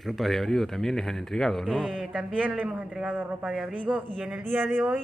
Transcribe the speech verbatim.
Ropa de abrigo también les han entregado, ¿no? Eh, también le hemos entregado ropa de abrigo y en el día de hoy